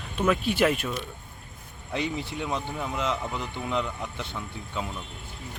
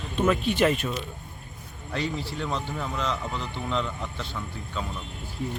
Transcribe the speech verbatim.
তোমরা কি চাইছো? এই মিছিলের মাধ্যমে আমরা আপাতত ওনার আত্মার শান্তি কামনা করছি।